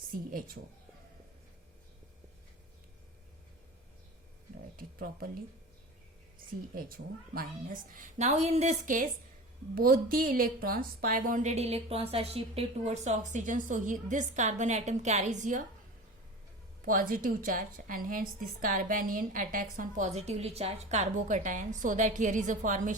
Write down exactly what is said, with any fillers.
C H O. Write it properly. C H O minus. Now in this case, both the electrons, pi bonded electrons are shifted towards oxygen. So he, this carbon atom carries here positive charge, and hence this carbanion attacks on positively charged carbocation, so that here is a formation